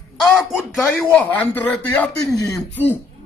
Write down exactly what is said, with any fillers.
A ku dlayiwa hundred ya tinyimpfu.